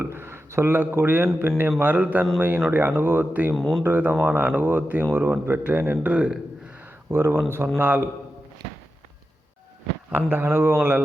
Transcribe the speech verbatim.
சொல்லக்கூடியவன் பின்னே மறுதன்மையினுடைய அனுபவத்தையும் மூன்று விதமான அனுபவத்தையும் ஒருவன் பெற்றேன் என்று ஒருவன் சொன்னால் அந்த அனுபவங்கள்